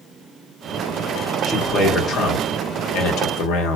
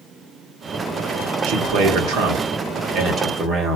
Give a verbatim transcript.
She played her trump, and it took the round.